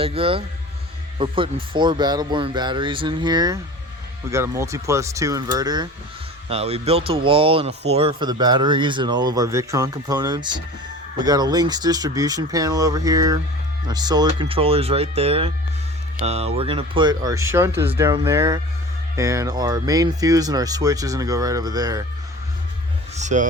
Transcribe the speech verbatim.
We're putting four Battleborn batteries in here. We got a multi plus two inverter. Uh, we built a wall and a floor for the batteries and all of our Victron components. We got a Lynx distribution panel over here. Our solar controller's right there. Uh, we're gonna put our shunt is down there, and our main fuse and our switch is gonna go right over there. So